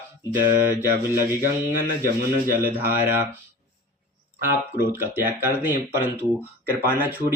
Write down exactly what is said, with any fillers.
जब लगे गंगन जमुन जलधारा। आप क्रोध का त्याग कर दें परंतु कृपा न छोड़िए।